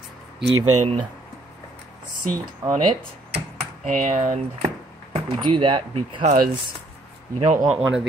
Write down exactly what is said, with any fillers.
even seat on it, and we do that because you don't want one of